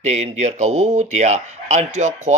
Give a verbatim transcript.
တင်เดียกูเตียอันเจียขว